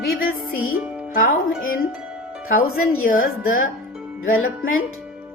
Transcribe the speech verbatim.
we will see how in thousand years the development